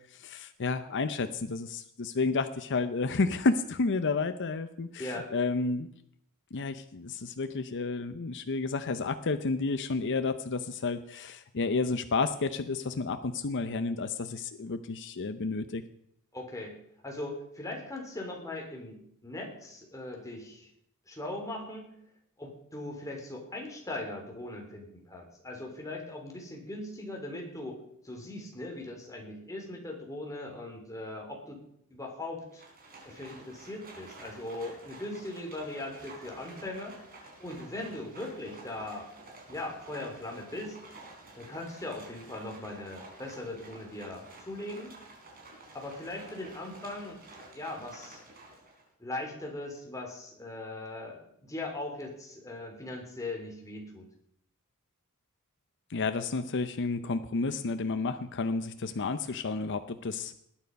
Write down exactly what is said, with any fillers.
ja, einschätzen. Das ist deswegen dachte ich halt, äh, kannst du mir da weiterhelfen? Ja. Ähm, ja, ich es ist wirklich, äh, 'ne schwierige Sache. Also, aktuell tendiere ich schon eher dazu, dass es halt, ja, eher so 'n Spaß-Gadget ist, was man ab und zu mal hernimmt, als dass ich's wirklich, äh, benötige. Okay. Also, vielleicht kannst du ja noch mal im Netz, äh, dich schlau machen, ob du vielleicht so Einsteigerdrohnen finden kannst. Also, vielleicht auch 'n bisschen günstiger, damit du so siehst, ne, wie das eigentlich ist mit der Drohne und, äh, ob du überhaupt dafür interessiert bist. Also, 'ne günstigere Variante für Anfänger. Und wenn du wirklich da, ja, Feuer und Flamme bist, dann kannst du ja auf jeden Fall noch mal 'ne bessere Drohne dir zulegen. Aber vielleicht für den Anfang, ja, was Leichteres, was, äh, dir auch jetzt, äh, finanziell nicht wehtut. Ja, das ist natürlich 'n Kompromiss, ne, den man machen kann, um sich das mal anzuschauen überhaupt, ob das